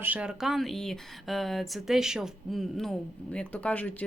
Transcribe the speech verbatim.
перший аркан, і це те, що, ну, як то кажуть,